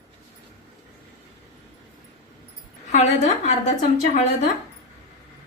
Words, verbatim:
हळद, अर्धा चमचा हळद,